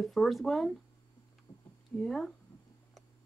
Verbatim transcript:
the first one, yeah.